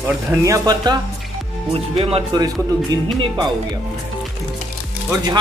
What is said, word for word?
और धनिया पत्ता पूछबे मत करो, इसको तो गिन ही नहीं पाओगे आप। और